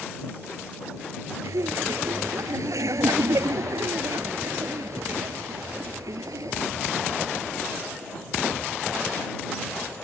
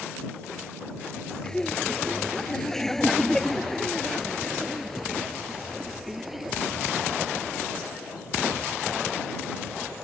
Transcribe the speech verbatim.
(no speech)